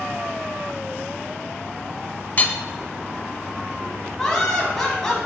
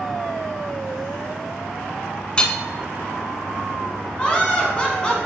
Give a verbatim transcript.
(no speech)